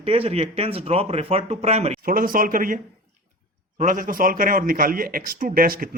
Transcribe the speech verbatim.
Voltage reactance drop refer to primary. थोड़ा सा solve करिए, थोड़ा सा इसको सॉल्व करें और निकालिए एक्स टू डैश कितना